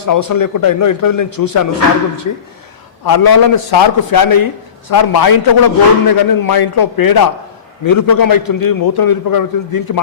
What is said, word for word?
అవసరం లేకుండా ఎన్నో ఇంటర్వ్యూలు నేను చూశాను సార్ గురించి. అందువల్ల సార్కు ఫ్యాన్ అయ్యి, సార్ మా ఇంట్లో కూడా గోవులు ఉన్నాయి కానీ మా ఇంట్లో పేడ నిరుపయోగం అవుతుంది, మూత్రం నిరుపయోగం అవుతుంది, దీనికి